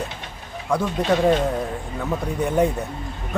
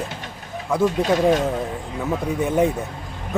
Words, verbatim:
ಅದು ಬೇಕಾದರೆ ನಮ್ಮ ಹತ್ರ ಇದೆ, ಎಲ್ಲ ಇದೆ.